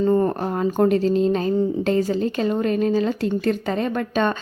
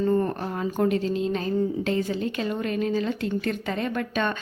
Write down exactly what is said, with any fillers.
ನಾನು ಅಂದ್ಕೊಂಡಿದ್ದೀನಿ ನೈನ್ ಡೇಸಲ್ಲಿ ಕೆಲವರು ಏನೇನೆಲ್ಲ ತಿಂತಿರ್ತಾರೆ. ಬಟ್